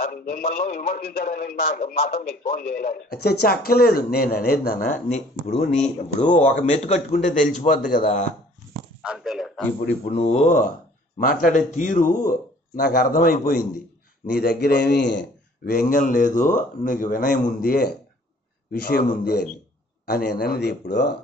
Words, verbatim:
మిమ్మల్ని విమర్శించడానికి మాత్రం మీకు ఫోన్ చేయలేదు. చచ్చ అక్కలేదు. నేను అనేది నాన్న, ఇప్పుడు నీ ఇప్పుడు ఒక మెత్తు కట్టుకుంటే తెలిసిపోద్ది కదా. అంతేలే. ఇప్పుడు ఇప్పుడు నువ్వు మాట్లాడే తీరు నాకు అర్థమైపోయింది. నీ దగ్గర ఏమి వ్యంగ్యం లేదు, నీకు వినయం ఉంది, విషయం ఉంది అని అని అనేది ఇప్పుడు